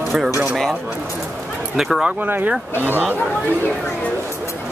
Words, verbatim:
For a real man? Nicaraguan, I hear? Mm-hmm.